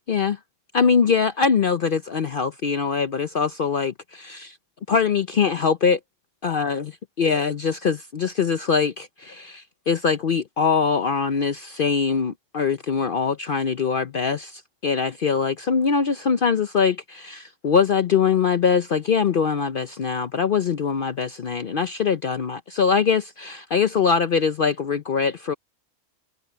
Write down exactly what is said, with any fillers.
Yeah. I mean, yeah, I know that it's unhealthy in a way, but it's also like part of me can't help it. Uh yeah, just cuz just cuz it's like it's like we all are on this same earth and we're all trying to do our best. And I feel like some, you know, just sometimes it's like, was I doing my best? Like, yeah, I'm doing my best now, but I wasn't doing my best then, and I should have done my. So I guess, I guess a lot of it is like regret for